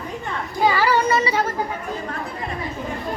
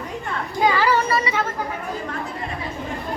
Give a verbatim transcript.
আরো অন্য অন্য ঠাকুর দেখাচ্ছি।